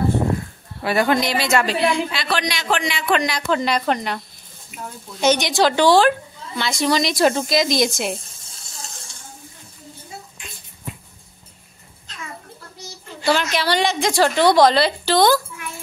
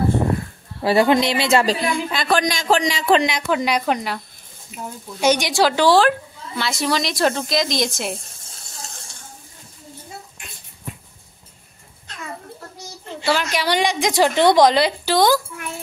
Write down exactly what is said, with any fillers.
ওই দেখো নেমে যাবে। এখন না এখন না এখন না এখন না এখন না। এই যে ছোটুর মাসিমণি ছোটুকে দিয়েছে। তোমার কেমন লাগছে ছোটু, বলো একটু।